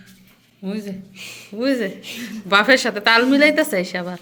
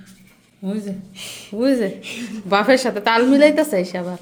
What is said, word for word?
ওই যে ওই যে বাপের সাথে তাল মিলাইতেছে আবার।